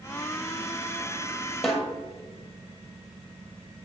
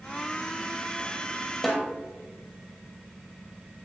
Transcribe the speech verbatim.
(no speech)